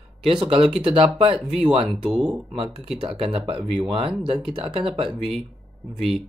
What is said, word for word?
Okay, so kalau kita dapat V one two, maka kita akan dapat V one dan kita akan dapat V, V